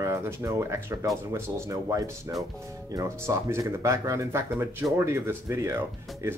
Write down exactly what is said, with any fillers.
Uh, there's no extra bells and whistles, no wipes, no, you know, soft music in the background. In fact, the majority of this video is